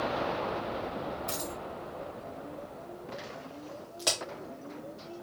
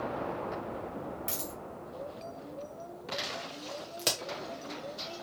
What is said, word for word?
(no speech)